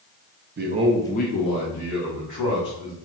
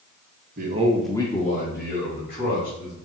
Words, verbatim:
The old legal idea of a trust is